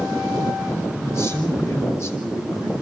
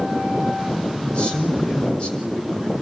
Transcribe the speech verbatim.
Soon the elements of the divine